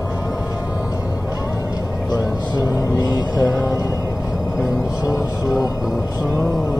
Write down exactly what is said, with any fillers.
转身离开，人生说不出。